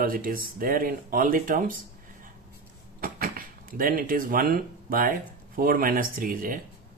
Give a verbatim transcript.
because it is there in all the terms. Then it is one by four minus three j.